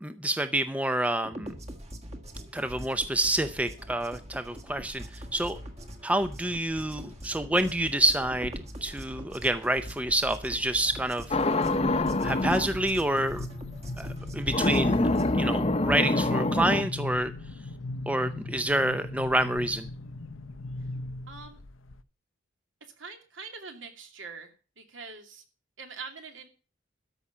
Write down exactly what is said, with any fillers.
this might be a more um, kind of a more specific uh, type of question. So how do you, so when do you decide to, again, write for yourself? Is it just kind of haphazardly, or uh, in between, you know, writings for clients, or or is there no rhyme or reason? Um, it's kind kind of a mixture because I'm, I'm in an